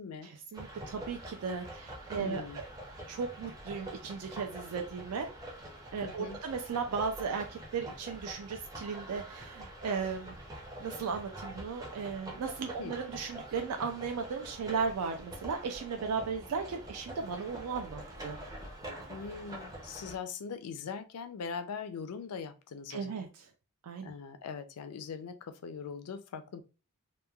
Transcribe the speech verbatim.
Mi? Kesinlikle, tabii ki de. Eee, Hımm. çok mutluyum ikinci kez izlediğime. Hı Eee, hı. burada da mesela bazı erkekler için düşünce stilinde, emm, nasıl anlatayım bunu? Eee, nasıl Hı. onların düşündüklerini anlayamadığım şeyler vardı mesela. Eşimle beraber izlerken eşim de bana onu anlattı. Hımm. Siz aslında izlerken beraber yorum da yaptınız o zaman. Evet, Eee, aynen. evet, yani üzerine kafa yoruldu, farklı